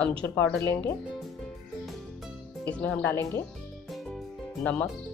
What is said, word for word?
अमचूर powder लेंगे, इसमें हम डालेंगे नमक,